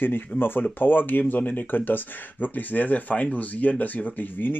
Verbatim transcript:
hier nicht immer volle Power geben, sondern ihr könnt das wirklich sehr, sehr fein dosieren, dass ihr wirklich wenig